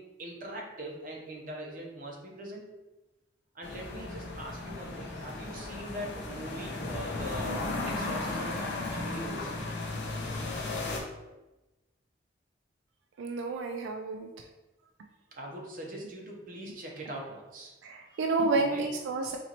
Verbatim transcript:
interactive and intelligent must be present. And let me just ask you one thing. Have you seen that movie, uh, The Exorcism of Emily Rose? No, I haven't. I would suggest you to please check it out once. You know, when we Okay? saw